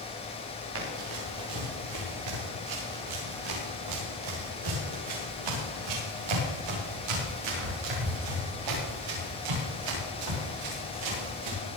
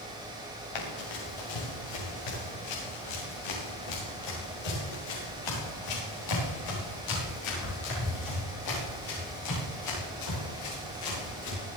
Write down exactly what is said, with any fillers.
(no speech)